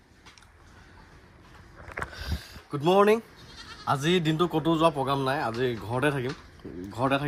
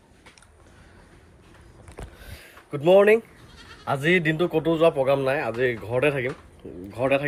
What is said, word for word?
Good morning. আজি দিনটো ক'তো যোৱা প্ৰগ্ৰাম নাই, আজি ঘৰতে থাকিম ঘৰতে থাকিম